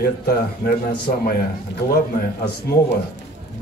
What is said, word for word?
Это, наверное, самая главная основа